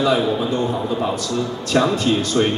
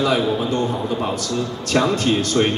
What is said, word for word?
赖我们都好的保持墙体水泥。